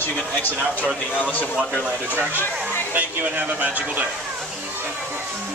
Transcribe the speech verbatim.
You can exit out toward the Alice in Wonderland attraction. Thank you and have a magical day.